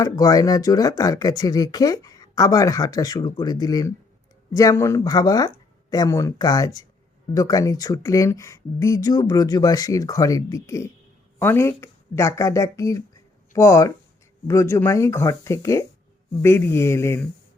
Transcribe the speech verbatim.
আর গয়না জোড়া তার কাছে রেখে আবার হাঁটা শুরু করে দিলেন। যেমন ভাবা তেমন কাজ। দোকানি ছুটলেন দ্বিজু ব্রজবাসীর ঘরের দিকে। অনেক ডাকাডাকির পর ব্রজমায়ী ঘর থেকে বেরিয়ে এলেন।